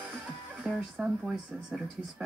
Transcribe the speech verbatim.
There are some voices that are too special.